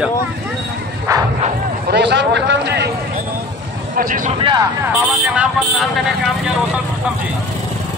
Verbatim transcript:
रोशन विक्रम जी पच्चीस रुपया बाबा के नाम पर दान देने काम किया रोशन विक्रम जी।